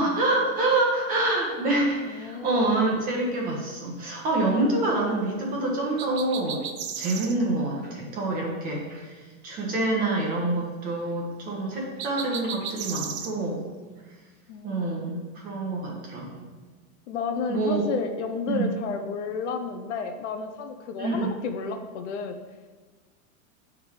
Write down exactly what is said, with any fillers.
네. 어 어. 재밌게 봤어. 아 영두가 나는 미드보다 좀 더 재밌는 것 같아. 더 이렇게 주제나 이런 것도 좀 색다른 것들이 많고 어 음. 그런 것 같더라. 나는 뭐 사실 영드를 음. 잘 몰랐는데 나는 사실 그거 음. 하나밖에 몰랐거든.